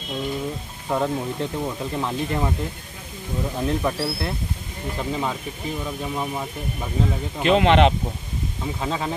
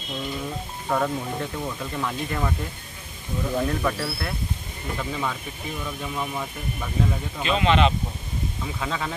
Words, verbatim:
और शरद मोहिते थे, वो होटल के मालिक हैं वहाँ के, और अनिल पटेल थे, इन सब ने मारपीट की। और अब जब हम वहाँ से भागने लगे तो क्यों मारा आपको? हम खाना खाना